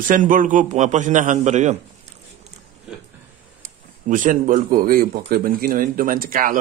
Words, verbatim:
Usain Bolt ko pumapasinahan ba rin yun? Usain Bolt ko, kayo, pagkaban kinaman ito man sa kalo.